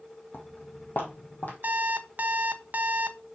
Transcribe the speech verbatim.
(no speech)